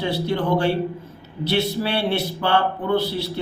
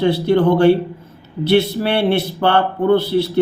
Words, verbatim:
स्थिर हो गई, जिसमें निष्पाप पुरुष स्थिर